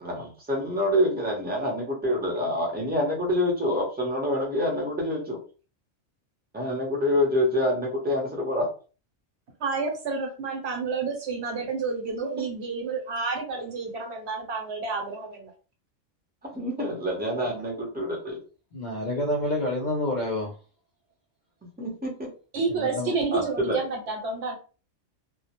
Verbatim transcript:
അല്ല അഫ്സലിനോട് ചോദിക്കാൻ ഞാൻ അന്നക്കുട്ടിയോട് ആ, ഇനി അന്നക്കുട്ടി ചോദിച്ചു. അഫ്സലിനോട് വേണമെങ്കിൽ അന്നക്കുട്ടി ചോദിച്ചു. ഞാൻ അന്നക്കുട്ടി ചോദിച്ചു, അന്നക്കുട്ടി ആൻസർ പറ. ഹായ് അഫ്സൽ റഹ്മാൻ, താങ്കളോട് ശ്രീനാഥേട്ടൻ ചോദിക്കുന്നു, ഈ ഗെയിമിൽ ആര് കളി ജയിക്കണം എന്നാണ് താങ്കളുടെ ആഗ്രഹം എന്ന്. അങ്ങനല്ല, ഞാൻ അന്നക്കുട്ടിയോട് ആരൊക്കെ തമ്മിലെ കളി എന്നൊന്ന് പറയാമോ? ഈ ക്വസ്റ്റ്യൻ എനിക്ക് ചോദിക്കാൻ പറ്റാത്തോണ്ടാണ്.